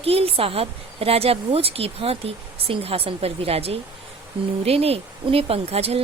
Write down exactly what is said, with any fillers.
वकील साहब राजा भोज की भांति सिंहासन पर विराजे। नूरे ने उन्हें पंखा झलना